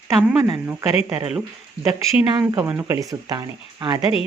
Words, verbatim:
ತಮ್ಮನನ್ನು ಕರೆತರಲು ದಕ್ಷಿಣಾಂಕವನ್ನು ಕಳಿಸುತ್ತಾನೆ. ಆದರೆ